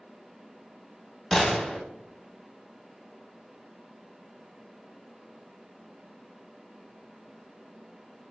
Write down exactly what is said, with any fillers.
(no speech)